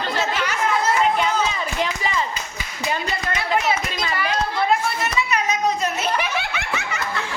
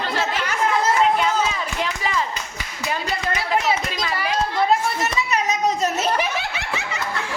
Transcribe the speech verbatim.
gambler gambler gambler थोड़ा पूरी मार ले गोरा को चंदा काला को चंदी